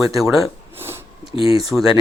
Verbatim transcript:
అయితే కూడా ఈ సూది